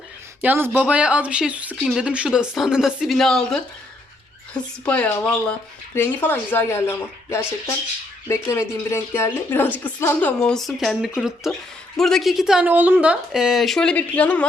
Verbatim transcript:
Yalnız babaya az bir şey su sıkayım dedim. Şu da ıslandı, nasibini aldı. Sıpa ya valla. Rengi falan güzel geldi ama. Gerçekten beklemediğim bir renk geldi. Birazcık ıslandı ama olsun, kendini kuruttu. Buradaki iki tane oğlum da e, şöyle bir planım var.